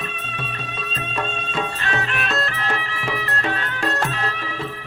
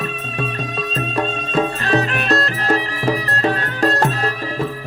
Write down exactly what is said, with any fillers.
(no speech)